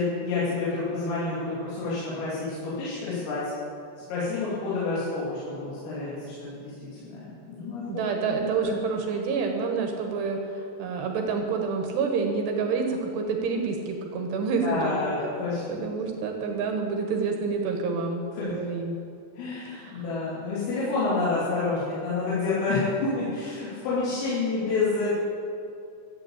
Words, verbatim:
пять тебе вдруг позвонил, кто-то срочно просить сто тысяч прислать, спроси вот кодовое слово, чтобы удостовериться, что это действительное. Думаю, Да, это вполне. это очень хорошая идея. Главное, чтобы, э, об этом кодовом слове не договориться в какой-то переписке в каком-то мессенджере, Да, точно. потому что тогда оно будет известно не только вам двоим. Да, ну и с телефоном надо осторожнее. Надо где-то в помещении без